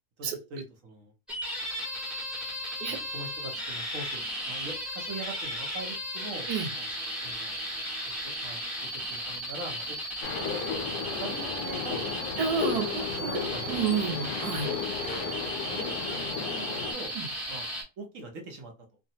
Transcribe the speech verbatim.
どっちかというとその、いや、その人たちっていうのはソース、まあ、よ多少嫌がってるの分かるっていうのを、うん。まあ、まあ、作ってくれたんなら、まあ、ああ、うんうん、はい。まあ、オッケーが出てしまったと。